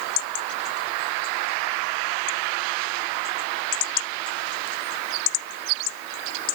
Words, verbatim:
(no speech)